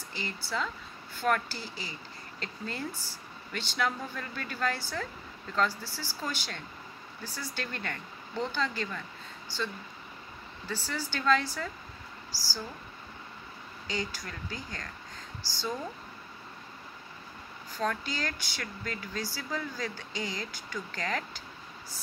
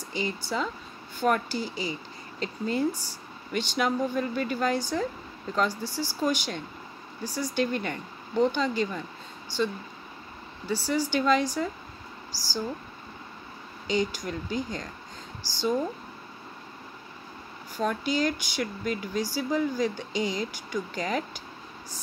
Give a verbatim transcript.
eights are forty-eight. It means which number will be divisor? Because this is quotient, this is dividend, both are given. So this is divisor, so eight will be here. So forty-eight should be divisible with eight to get